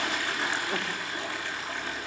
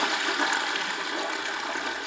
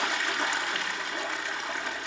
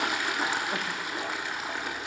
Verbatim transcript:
(no speech)